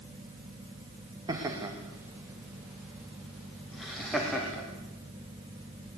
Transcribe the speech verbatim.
(no speech)